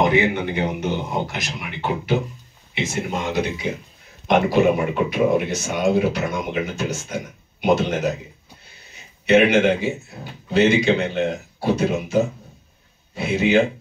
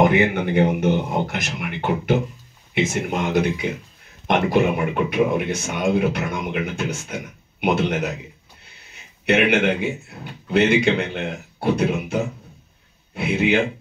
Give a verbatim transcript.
ಅವ್ರೇನು ನನಗೆ ಒಂದು ಅವಕಾಶ ಮಾಡಿಕೊಟ್ಟು ಈ ಸಿನಿಮಾ ಆಗೋದಕ್ಕೆ ಅನುಕೂಲ ಮಾಡಿಕೊಟ್ರು ಅವರಿಗೆ ಸಾವಿರ ಪ್ರಣಾಮಗಳನ್ನ ತಿಳಿಸ್ತೇನೆ ಮೊದಲನೇದಾಗಿ. ಎರಡನೇದಾಗಿ ವೇದಿಕೆ ಮೇಲೆ ಕೂತಿರುವಂತ ಹಿರಿಯ